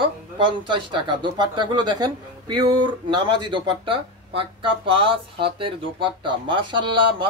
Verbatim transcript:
পঞ্চাশ টাকা। দোপাট্টাগুলো দেখেন, পিওর নামাজি দোপাট্টা, পাক্কা পাঁচ হাতের দোপাট্টা, মাশাআল্লাহ।